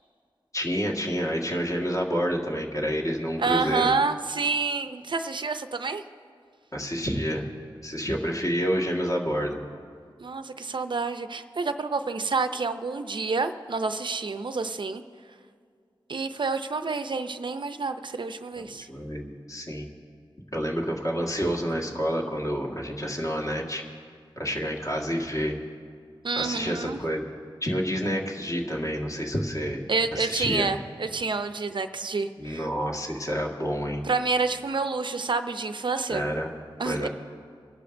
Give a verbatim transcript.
Tinha, tinha. Aí tinha os Gêmeos à Bordo também, que era eles num cruzeiro. Aham, sim. Você assistiu essa também? Assistia. Assistia, eu preferia os Gêmeos à Bordo. Nossa, que saudade. Mas dá pra pensar que algum dia nós assistimos assim. E foi a última vez, gente. Nem imaginava que seria a última vez. Última vez. Sim. Eu lembro que eu ficava ansioso na escola quando a gente assinou a net pra chegar em casa e ver, assistir essa Uhum. coisa. Tinha o Disney X D também, não sei se você Eu, eu assistia. tinha, eu tinha o Disney X D. Nossa, isso era bom, hein? Pra mim era tipo o meu luxo, sabe, de infância. Era, mas